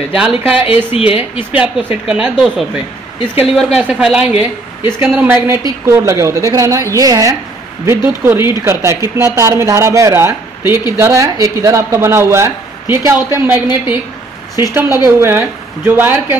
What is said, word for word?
जहाँ लिखा है ए सी ए, इस पे आपको सेट करना है दो सौ पे। इसके लीवर को ऐसे फैलाएंगे, इसके अंदर मैग्नेटिक कोड लगे होते हैं, देख रहे हैं ना, ये है विद्युत को रीड करता है कितना तार में धारा बह रहा है। तो ये किधर है, एक इधर आपका बना हुआ है। तो ये क्या होते हैं, मैग्नेटिक सिस्टम लगे हुए हैं जो वायर के